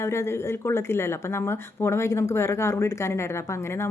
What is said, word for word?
അവരത് അതിൽ കൊള്ളത്തില്ലല്ലോ. അപ്പം നമ്മൾ പോണ വഴിക്ക് നമുക്ക് വേറെ കാർ കൂടി എടുക്കാനുണ്ടായിരുന്നു. അപ്പം അങ്ങനെ